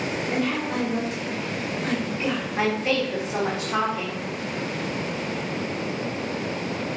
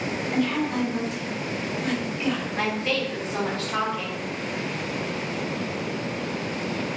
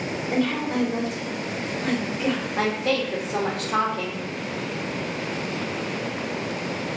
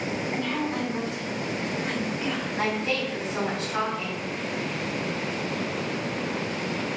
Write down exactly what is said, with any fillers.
And how I love him. My God, my face is so much talking.